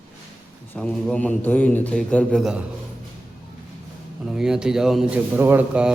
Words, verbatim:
સામાન વામાન ધોઈને થઈ ઘર ભેગા અને અહીંયાથી જવાનું છે ભરવાડકા